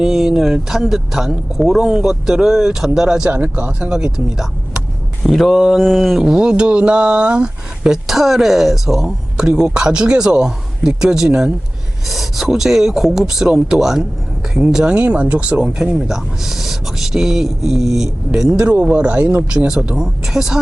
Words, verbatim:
을 탄 듯한 그런 것들을 전달하지 않을까 생각이 듭니다. 이런 우드나 메탈에서 그리고 가죽에서 느껴지는 소재의 고급스러움 또한 굉장히 만족스러운 편입니다. 확실히 이 랜드로버 라인업 중에서도 최상